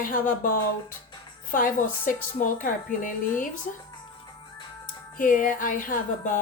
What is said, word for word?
I have about five or six small carapilla leaves. Here I have about